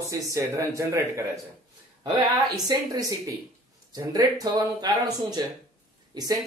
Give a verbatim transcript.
Forces છે generate કરે છે. હવે આ ઇસેન્ટ્રિસિટી જનરેટ થવાનું કારણ શું છે? ઇસેન્ટ્રિસિટી